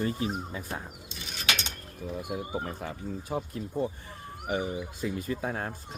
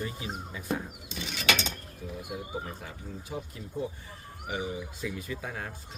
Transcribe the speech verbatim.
นี่กินแมงสาบตัวฉันตกแมงสาบชอบกินพวกเอ่อสิ่งมีชีวิตใต้น้ำ